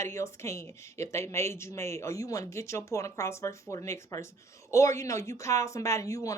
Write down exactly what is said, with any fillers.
else can if they made you mad, or you want to get your point across first before the next person, or you know you call somebody and you want